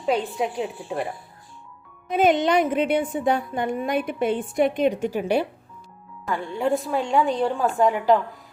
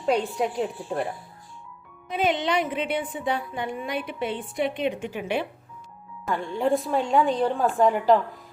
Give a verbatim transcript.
പേസ്റ്റാക്കി എടുത്തിട്ട് വരാം. അങ്ങനെ എല്ലാ ഇൻഗ്രീഡിയൻസും ഇതാ നന്നായിട്ട് പേസ്റ്റാക്കി എടുത്തിട്ടുണ്ട്. നല്ലൊരു സ്മെല്ലാണ് ഈ ഒരു മസാല കേട്ടോ.